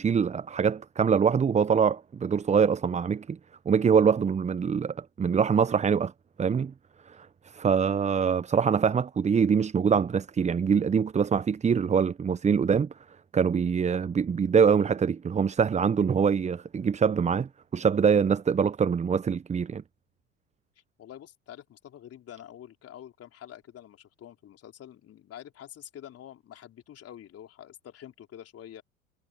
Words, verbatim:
بيشيل حاجات كامله لوحده، وهو طالع بدور صغير اصلا مع ميكي، وميكي هو اللي واخده من من ال- من اللي راح المسرح يعني واخده، فاهمني؟ فبصراحه انا فاهمك، ودي دي مش موجوده عند ناس كتير يعني. الجيل القديم كنت بسمع فيه كتير، اللي هو الممثلين القدام كانوا بي بي- بيتضايقوا قوي من الحته دي، اللي هو مش سهل عنده ان هو ي- يجيب شاب معاه، والشاب ده الناس تقبله اكتر من الممثل الكبير يعني. والله بص، انت عارف مصطفى غريب ده، انا اول ك- اول كام حلقه كده لما شفتهم في المسلسل، م، عارف حاسس كده ان هو ما حبيتوش قوي، اللي هو ح- استرخمته كده شويه.